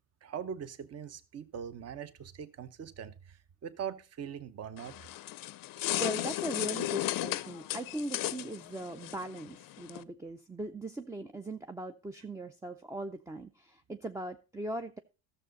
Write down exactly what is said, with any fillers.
How do disciplined people manage to stay consistent without feeling burnout? Well, that's a really good question. I think the key is the balance, you know, because b- discipline isn't about pushing yourself all the time. It's about prioritizing.